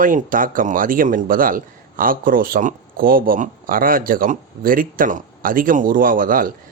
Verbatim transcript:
செவ்வாயின் தாக்கம் அதிகம் என்பதால் ஆக்ரோஷம், கோபம், அராஜகம், வெறித்தனம் அதிகம் உருவாவதால்